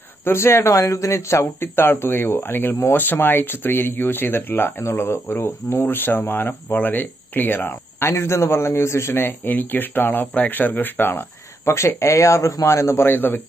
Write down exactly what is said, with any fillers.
തീർച്ചയായിട്ടും അനിരുദ്ധിനെ ചവിട്ടിത്താഴ്ത്തുകയോ അല്ലെങ്കിൽ മോശമായി ചിത്രീകരിക്കുകയോ ചെയ്തിട്ടില്ല എന്നുള്ളത് ഒരു നൂറ് ശതമാനം വളരെ ക്ലിയർ ആണ്. അനിരുദ്ധ് എന്ന് പറഞ്ഞ മ്യൂസീഷ്യനെ എനിക്കിഷ്ടമാണ്, പ്രേക്ഷകർക്ക് ഇഷ്ടമാണ്. പക്ഷെ എ ആർ റഹ്മാൻ എന്ന് പറയുന്ന വ്യക്തി